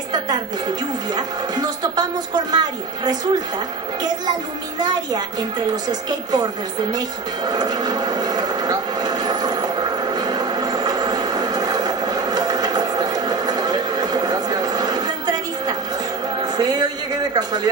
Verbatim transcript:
Esta tarde de lluvia nos topamos con Mari. Resulta que es la luminaria entre los skateboarders de México. No. Gracias. Lo entrevistamos. Sí, hoy llegué de casualidad.